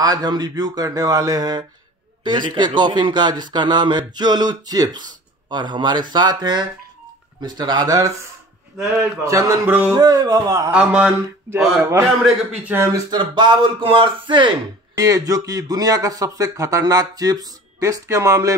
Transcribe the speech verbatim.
आज हम रिव्यू करने वाले हैं टेस्ट के कॉफिन का, जिसका नाम है जोलू चिप्स। और हमारे साथ हैं मिस्टर आदर्श, चंदन ब्रो, अमन, और कैमरे के पीछे है मिस्टर बाबुल कुमार सिंह। ये जो कि दुनिया का सबसे खतरनाक चिप्स टेस्ट के मामले